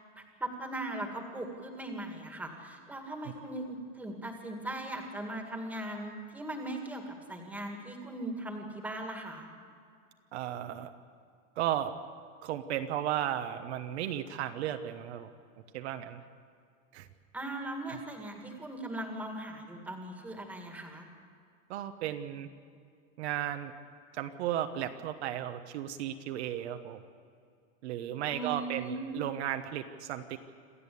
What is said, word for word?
พัฒนาแล้วก็ปลูกพืชใหม่ๆอะค่ะแล้วทำไมคุณถึงตัดสินใจอยากจะมาทำงานที่มันไม่เกี่ยวกับสายงานที่คุณทำอยู่ที่บ้านล่ะคะเอ่อก็คงเป็นเพราะว่ามันไม่มีทางเลือกเลยมั้งครับผมผมคิดว่างั้นอาแล้วเนี่ยสายงานที่คุณกำลังมองหาอยู่ตอนนี้คืออะไรอะคะก็เป็นงานจำพวก lab ทั่วไปครับ คิว ซี คิว เอ ครับผมหรือไม่อืก็เป็นโรงม งานผลิต Something